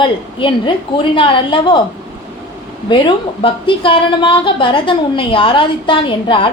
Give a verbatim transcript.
என்று கூறினார் அல்லவோ? வெறும் பக்தி காரணமாக பரதன் உன்னை ஆராதித்தான் என்றால்